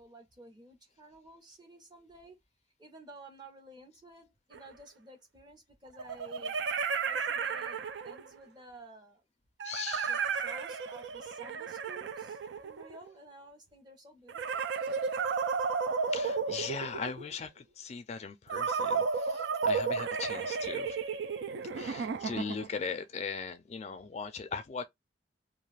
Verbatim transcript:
like to a huge carnival city someday, even though I'm not really into it. You know, just for the experience because I I see the things with the the clothes of the Sunday schools in Rio, and I always think they're so beautiful. Yeah, I wish I could see that in person. I haven't had the chance to to look at it and you know watch it. I've watched